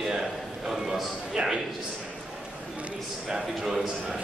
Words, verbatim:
Yeah, that was awesome. Yeah, I mean, just these graphic drawings.